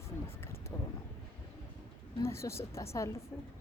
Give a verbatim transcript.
መስቀል ጥሩ ነው። እነሱን ስታሳልፉ